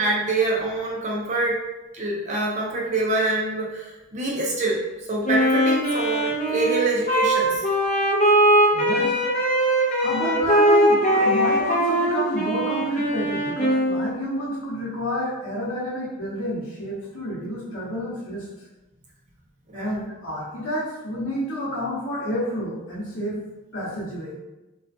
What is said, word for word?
at their own comfort uh, comfort level and be still, so benefiting from aerial educations. Yes. Uh, but the like uh, might also become more complicated because flying humans could require aerodynamic building shapes to reduce turbulence risks, and architects would need to account for airflow and safe passageway.